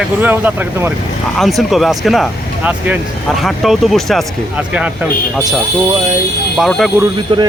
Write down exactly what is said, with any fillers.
গরু যাত্রা করতে পারবে। আনছেন কবে? আজকে না? আজকে। আর হাটটাও তো বসছে আজকে? আজকে হাটটা বসছে। আচ্ছা, তো বারোটা গরুর ভিতরে